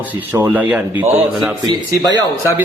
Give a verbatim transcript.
Si Shola yan, dito oh, yung malapit. Si, si, si Bayaw, sabi